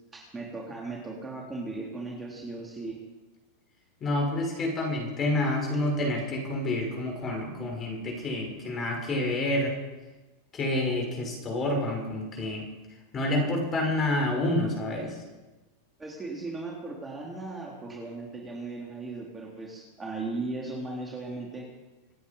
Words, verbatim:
me toca, me tocaba convivir con ellos sí o sí. No, pero es que también tenaz uno tener que convivir como con, con gente que, que nada que ver, que, que estorban, como que no le aportan nada a uno, ¿sabes? Pues que si no me aportaran nada, pues obviamente ya me hubieran ido, pero pues ahí esos manes obviamente